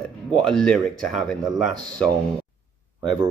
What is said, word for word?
What a lyric to have in the last song. Wherever